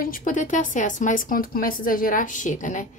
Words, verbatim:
a gente poder ter acesso, mas quando começa a exagerar, chega, né?